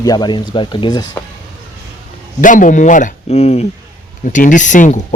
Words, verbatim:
y'abalenzi ba kagezesa gamba omuwala mm. nti ndi single